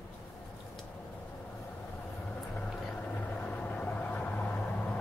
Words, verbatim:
(no speech)